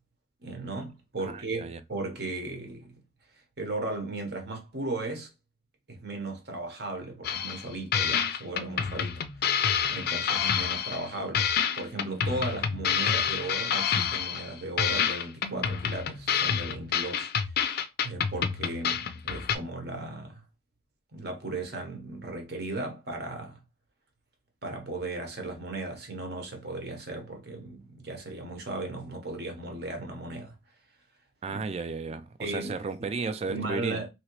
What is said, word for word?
eh, ¿no? ¿Por Ah, ya, qué? ya. Porque el oro, al- mientras más puro es, es menos trabajable, porque es muy suavito ya, se vuelve muy suavito. Entonces es menos trabajable. Por ejemplo, todas las monedas de oro, no existen monedas de oro de veinticuatro quilates, son de veintidós, eh, porque es como la, la pureza requerida para, para poder hacer las monedas. Si no, no se podría hacer porque ya sería muy suave, no, no podrías moldear una moneda. Ah, ya, ya, ya. O sea, se El, rompería o se destruiría. mal,